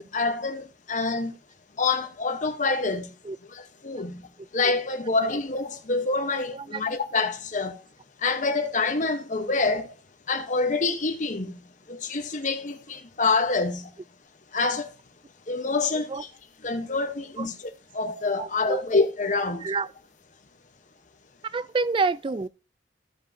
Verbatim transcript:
I've been and on autopilot with food. Like my body moves before my mind catches up, and by the time I'm aware, I'm already eating, which used to make me feel powerless, as if emotion eating controlled me instead of the other way around. I've been there too.